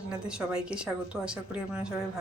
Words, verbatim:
আপনাদের সবাইকে স্বাগত। আশা করি আপনারা সবাই ভালো